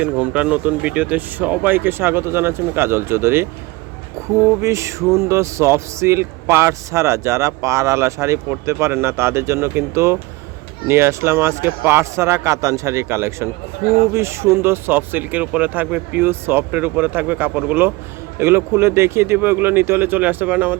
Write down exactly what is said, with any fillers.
ঘোমটার নতুন ভিডিওতে সবাইকে স্বাগত জানাচ্ছি। আমি কাজল চৌধুরী। খুবই সুন্দর সফট সিল্ক পাড় ছাড়া যারা পাড়ালা শাড়ি পরতে পারেন না তাদের জন্য কিন্তু নিয়ে আসলাম আজকে পাড় ছাড়া কাতান শাড়ির কালেকশন। খুবই সুন্দর সফট সিল্কের উপরে থাকবে, পিওর সফটের উপরে থাকবে কাপড়গুলো। এগুলো খুলে দেখিয়ে দিব। এগুলো নিতে হলে চলে আসতে পারেন আমাদের